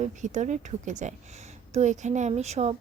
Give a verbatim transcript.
ভিতরে ঢুকে যায়। তো এখানে আমি সব